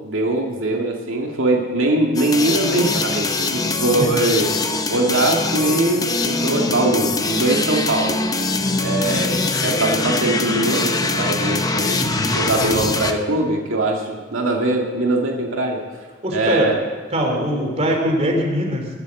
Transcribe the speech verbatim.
deu um zebra assim, foi nem nem Vencai, foi Osasco e Bauru, dois São Paulo. É, eu tava fazendo no Praia Clube, que eu acho nada a ver, Minas nem tem praia. Poxa, é... calma, o Praia Clube é de Minas?